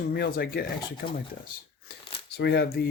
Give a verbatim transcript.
meals I get actually come like this. So we have the